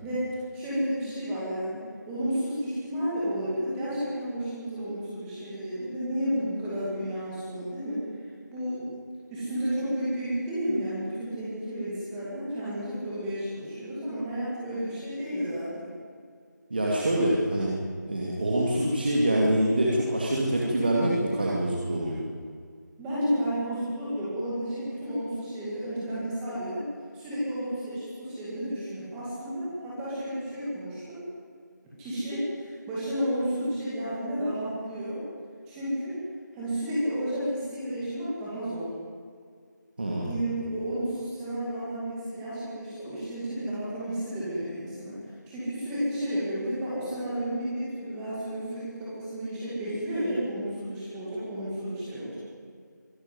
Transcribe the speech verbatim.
Ve şöyle bir şey var yani, olumsuz bir ihtimal de olabilir. Gerçekten başımıza olumsuz bir şey de gelebilir. Niye bu bu kadar dünyanın sonu, değil mi? Bu üstümüze çok büyük bir yük değil mi? Yani bütün tehlike ve risklerden kendimizi korumaya çalışıyoruz ama hayat öyle bir şey değil herhalde. Ya şöyle, hani, eee, olumsuz bir şey geldiğinde çok aşırı tepki vermek mi kaygımızda oluyor? Bence kaygısızlığı yok. Olabilecek bütün olumsuz şeyleri önceden hesap edip sürekli olumsuz olumsuz şeyleri düşünün. Aslında hatta şöyle bir şey okumuştum. Kişi başına olumsuz bir şey geldiğinde rahatlıyor. Çünkü hani sürekli olacak hissiyle yaşamak daha zor. Hımm. Diyelim ki o olumsuz senaryolardan birisi gerçekleşti, o işin içi bir rahatlama hissi de veriyor insana. Çünkü sürekli şey yapıyor, bir o senaryonun bir türlü versiyonu sürekli kafasında bir şey bekliyor ya, olumsuz bir şey olacak, olumsuz bir şey olacak.